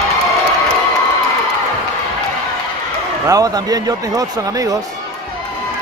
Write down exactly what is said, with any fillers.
Bravo también Jordan Hodgson, amigos.